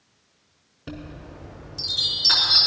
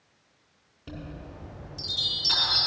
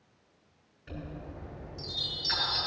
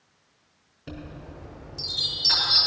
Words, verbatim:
(no speech)